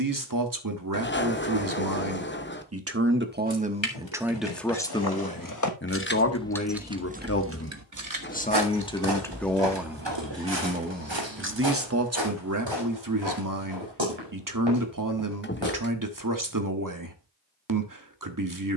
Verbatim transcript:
these thoughts went rattling through his mind, he turned upon them and tried to thrust them away. In a dogged way, he repelled them, signing to them to go on and leave him alone. As these thoughts went rapidly through his mind, he turned upon them and tried to thrust them away. Could be viewed